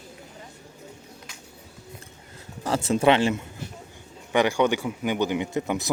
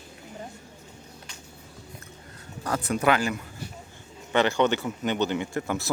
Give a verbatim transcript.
А центральним переходиком не будемо йти, там